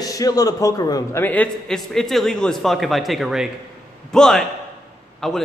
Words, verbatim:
shitload of poker rooms. I mean, it's it's it's illegal as fuck if I take a rake, but